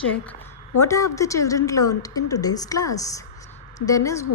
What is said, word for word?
Check what have the children learnt in today's class. Then is